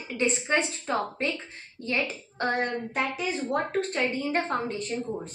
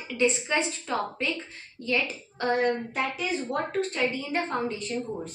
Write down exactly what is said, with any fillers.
discussed topic yet, uh, that is what to study in the foundation course.